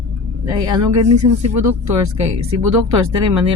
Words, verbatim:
Ay, ano ganun sa Cebu Doctors? Kay Cebu Doctors, dili Manila